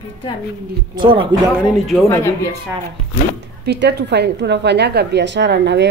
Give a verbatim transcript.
Peter mimi nilikuwa. So nakuja nini juu una biashara? Hmm? Peter tufanye tunafanyaga biashara na wewe.